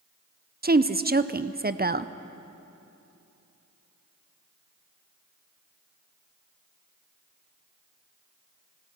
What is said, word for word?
James is joking, said Belle.